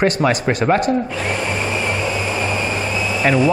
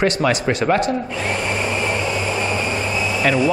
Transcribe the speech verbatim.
Press my espresso button and